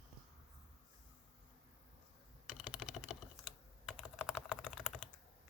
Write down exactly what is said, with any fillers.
(no speech)